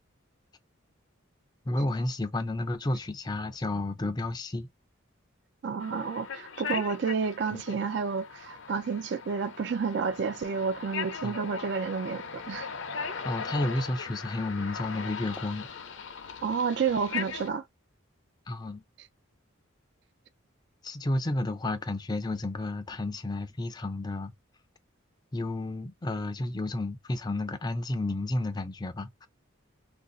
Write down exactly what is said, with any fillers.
我有很喜欢的那个作曲家叫德彪西。啊，我不过我对钢琴还有钢琴曲之类的不是很了解，所以我可能没听说过这个人的名字。哦，他有一首曲子很有名，叫那个月光。哦，这个我可能知道。啊，是就这个的话，感觉就整个弹起来非常的有呃，就有种非常那个安静宁静的感觉吧。